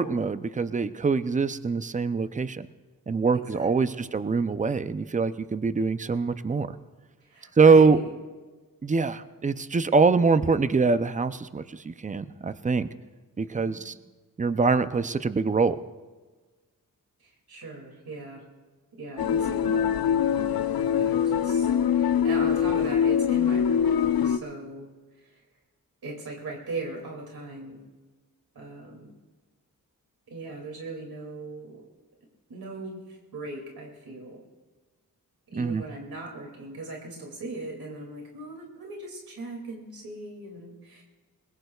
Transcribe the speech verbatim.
mode because they coexist in the same location, and work is always just a room away, and you feel like you could be doing so much more. So, yeah, it's just all the more important to get out of the house as much as you can, I think, because your environment plays such a big role. Sure. Yeah. Yeah. I can see that. I just, and on top of that, it's in my room, so it's like right there all the time. Um, yeah, there's really no no break, I feel, even when Mhm. I'm not working, because I can still see it, and then I'm like, oh, let, let me just check and see, and